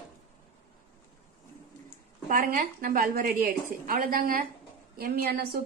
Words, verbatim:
பாருங்க நம்ம அல்வா ரெடி ஆயிடுச்சு. அவ்வளவுதாங்க. எம்மியான சூப்பர்